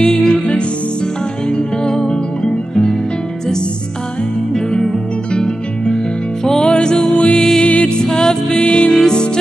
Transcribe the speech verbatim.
This I know, this I know, for the weeds have been